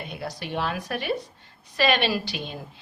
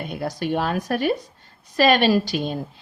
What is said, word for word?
रहेगा। So your answer is seventeen.